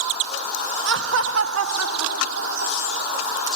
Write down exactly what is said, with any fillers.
(no speech)